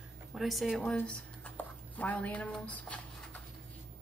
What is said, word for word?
what did I say it was? Wild animals.